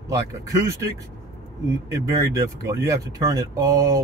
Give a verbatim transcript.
like acoustics, it's very difficult. You have to turn it all